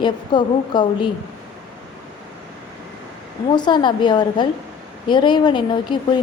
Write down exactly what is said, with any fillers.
யஃப்கஹு கௌலி. மூசா நபி அவர்கள் இறைவனை நோக்கி கூறி